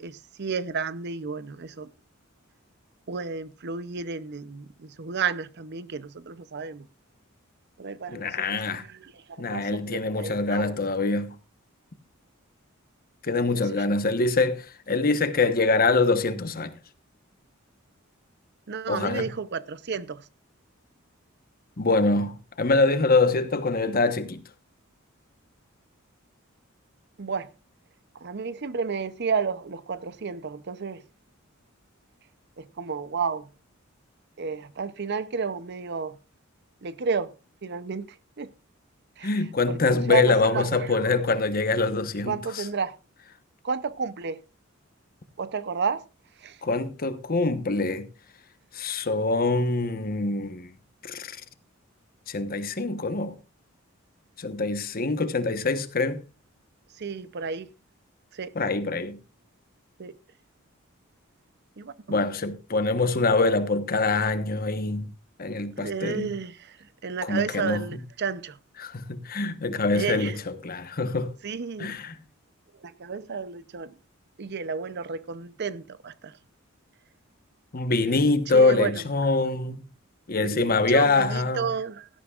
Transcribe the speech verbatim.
es, sí es grande y bueno, eso puede influir en, en, en sus ganas también, que nosotros no sabemos. Por ahí para nosotros, Nah, para nah, él nosotros tiene muchas es ganas algo. todavía. Tiene muchas Sí. ganas. Él dice, él dice que llegará a los doscientos años. No, a mí me Ojalá. dijo cuatrocientos. Bueno, él me lo dijo a los doscientos cuando yo estaba chiquito. Bueno, a mí siempre me decía los, los cuatrocientos, entonces es como, wow. Eh, hasta el final creo medio, le creo finalmente, porque ¿Cuántas velas llevamos una... vamos a poner cuando llegue a los ¿Cuánto doscientos? tendrá? ¿Cuánto cumple? ¿Vos te acordás? ¿Cuánto cumple? Son ochenta y cinco, ¿no? ochenta y cinco, ochenta y seis, creo. Sí, por ahí. Sí, Por ahí, por ahí. sí. Y bueno, Bueno, si ponemos una vela por cada año ahí en el pastel, eh, en la como que cabeza no. del chancho. De cabeza del Eh, lechón, claro. sí, la cabeza del lechón. Y el abuelo recontento va a estar. Un vinito, Che, bueno, lechón, y encima lechón, vinito, viaja.